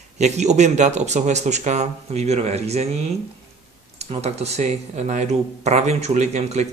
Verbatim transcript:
Jaký objem dat obsahuje složka výběrové řízení? No tak to si najedu pravým čudlíkem kliknu